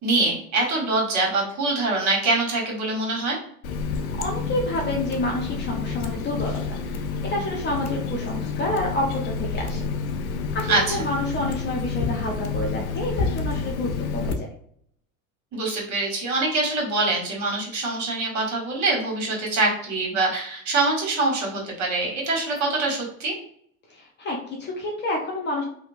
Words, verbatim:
নিয়ে এত লজ্জা বা ভুল ধারণা কেন থাকে বলে মনে হয়? অনেকেই ভাবেন যে মানসিক সমস্যা মানে দুর্বলতা। এটা আসলে সমাজের কুসংস্কার আর অজ্ঞতা থেকে আসে। আচ্ছা, আশেপাশের মানুষও অনেক সময় বিষয়টা হালকা করে দেখে, এটার জন্য আসলে গুরুত্ব কমে যায়। বুঝতে পেরেছি। অনেকে আসলে বলেন যে মানসিক সমস্যা নিয়ে কথা বললে ভবিষ্যতে চাকরি বা সামাজিক সমস্যা হতে পারে। এটা আসলে কতটা সত্যি? হ্যাঁ, কিছু ক্ষেত্রে এখনো মানসিক